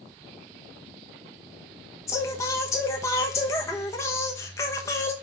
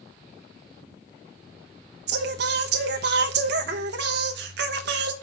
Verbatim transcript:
Jingle bell, jingle bell, jingle all the way. Oh, what fun